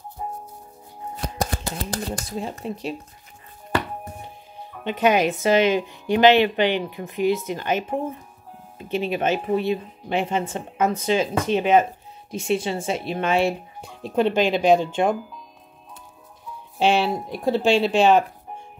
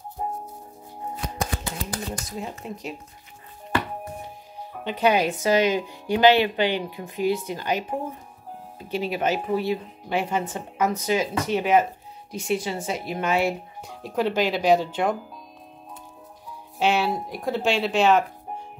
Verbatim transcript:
Okay, what else do we have? Thank you. Okay, so you may have been confused in April. Beginning of April, you may have had some uncertainty about decisions that you made. It could have been about a job. And it could have been about